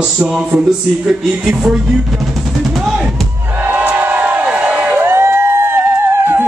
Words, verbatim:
A song from the Secret E P for you guys tonight!